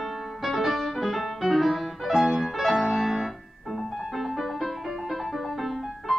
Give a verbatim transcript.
(no speech)